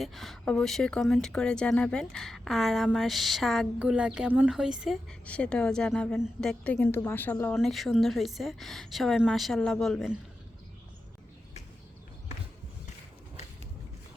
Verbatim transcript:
অবশ্যই কমেন্ট করে জানাবেন, আর আমার শাকগুলা কেমন হয়েছে সেটাও জানাবেন। দেখতে কিন্তু মাশাআল্লাহ অনেক সুন্দর হয়েছে, সবাই মাশাআল্লাহ বলবেন।